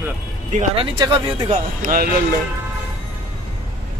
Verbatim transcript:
दिखा रहा नीचे का व्यू दिखा।